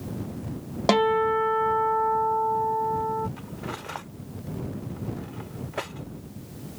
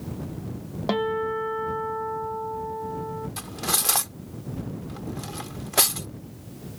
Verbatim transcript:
(no speech)